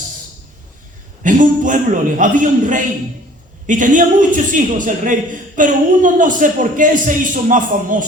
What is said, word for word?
En un pueblo había un rey y tenía muchos hijos el rey, pero uno no sé por qué se hizo más famoso.